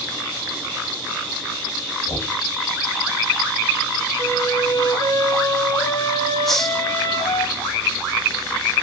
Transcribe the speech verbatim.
(no speech)